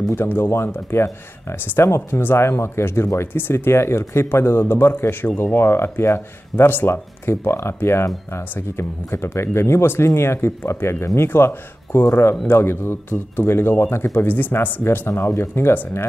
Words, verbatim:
Būtent galvojant apie sistemų optimizavimą, kai aš dirbu I T srityje ir kaip padeda dabar, kai aš jau galvoju apie verslą, kaip apie, sakykime, kaip apie gamybos liniją, kaip apie gamyklą, kur vėlgi tu, tu, tu gali galvoti, na, kaip pavyzdys mes garsiname audio knygas, ne?